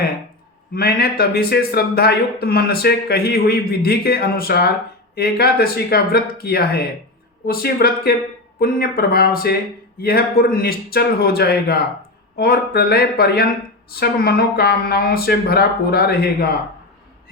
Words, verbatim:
मैंने तभी से श्रद्धायुक्त मन से कही हुई विधि के अनुसार एकादशी का व्रत किया है। उसी व्रत के पुण्य प्रभाव से यह पुर निश्चल हो जाएगा और प्रलय पर्यंत सब मनोकामनाओं से भरा पूरा रहेगा।